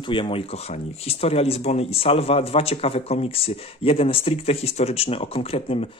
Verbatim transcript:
Dziękuję, moi kochani. Historia Lizbony i Salwa, dwa ciekawe komiksy. Jeden stricte historyczny o konkretnym